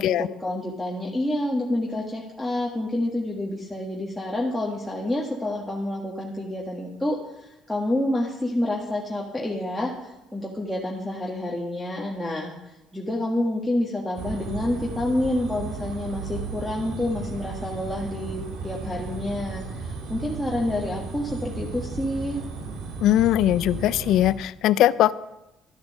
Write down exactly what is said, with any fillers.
Untuk Iya. kelanjutannya iya, untuk medical check up, mungkin itu juga bisa jadi saran kalau misalnya setelah kamu melakukan kegiatan itu, kamu masih merasa capek ya, untuk kegiatan sehari-harinya. Nah, juga kamu mungkin bisa tambah dengan vitamin kalau misalnya masih kurang tuh, masih merasa lelah di tiap harinya. Mungkin saran dari aku seperti itu sih. Mmm, iya juga sih ya. Nanti aku